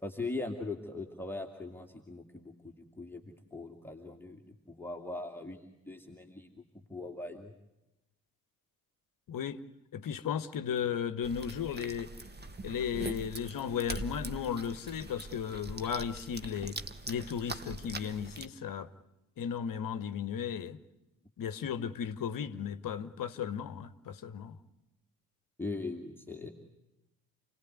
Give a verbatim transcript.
Parce qu'il y a un peu le, le travail actuellement aussi qui m'occupe beaucoup. Du coup, j'ai plus trop l'occasion de, de pouvoir avoir une, deux semaines libres pour pouvoir voyager. Oui, et puis je pense que de, de nos jours, les, les, les gens voyagent moins. Nous, on le sait parce que voir ici les, les touristes qui viennent ici, ça a énormément diminué. Bien sûr, depuis le Covid, mais pas, pas seulement. Hein, pas seulement. Oui, c'est...